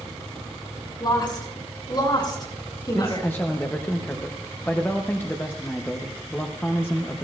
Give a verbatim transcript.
Lost. Lost, he muttered. This I shall endeavor to interpret by developing to the best of my ability the laconicism of the